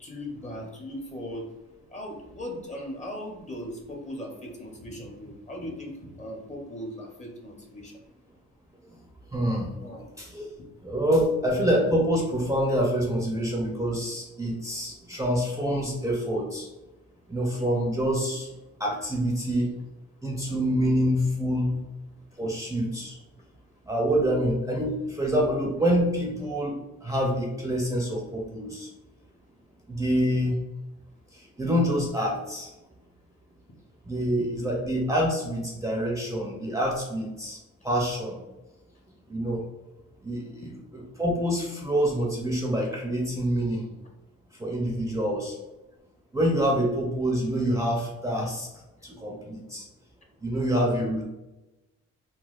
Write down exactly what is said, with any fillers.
to look back, to look forward. How what um how does purpose affect motivation, bro? How do you think um, purpose affect motivation? Hmm. Well, I feel like purpose profoundly affects motivation because it transforms effort, you know, from just activity into meaningful pursuit. Uh, what do I mean? I mean, for example, look, when people have a clear sense of purpose, they they don't just act. They it's like they act with direction. They act with passion. You know, i- i- purpose flows motivation by creating meaning for individuals. When you have a purpose, you know you have tasks to complete. You know you have a